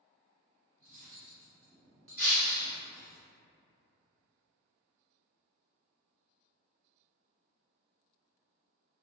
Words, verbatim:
(no speech)